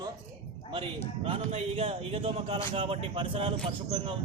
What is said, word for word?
మరి రానున్న ఈగ ఈగదోమ కాలం కాబట్టి పరిసరాలు పరిశుభ్రంగా